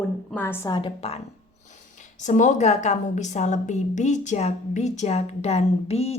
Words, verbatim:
masa depan. Semoga kamu bisa lebih bijak, bijak, dan bijak.